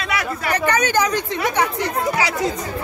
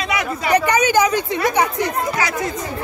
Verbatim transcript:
They carried everything. Look at it. Look at it.